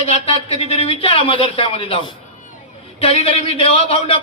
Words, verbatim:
जातात कधीतरी विचारा मदरशामध्ये जाऊन. कधीतरी मी देवा भाऊंना